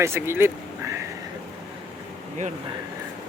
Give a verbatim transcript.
sa gilid. Yun.